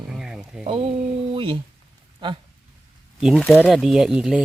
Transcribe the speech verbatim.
งามเท่โอ้ยอ่ะอินเตอร์เดียอีกเลย